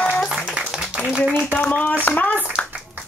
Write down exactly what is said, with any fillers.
泉と申します。